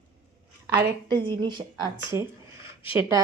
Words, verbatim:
আর একটা জিনিস আছে, সেটা